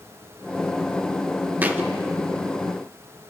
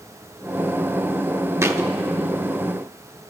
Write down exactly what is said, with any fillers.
(no speech)